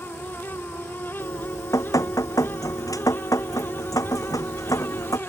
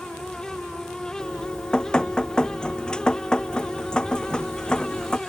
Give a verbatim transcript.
(no speech)